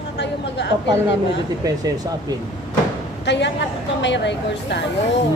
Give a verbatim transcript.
Kayo mag-a-appeal, paano namin iti-pese sa appeal? Kaya nga ito may records tayo.